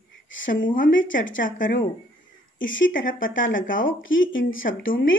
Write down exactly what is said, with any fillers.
समूह में चर्चा करो। इसी तरह पता लगाओ कि इन शब्दों में